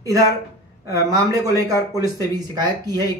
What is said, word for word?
इधर मामले को लेकर पुलिस से भी शिकायत की है।